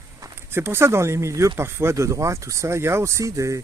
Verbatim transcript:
C'est pour ça dans les milieux parfois de droite, tout ça, il y a aussi des,